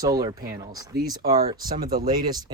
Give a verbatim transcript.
solar panels. These are some of the latest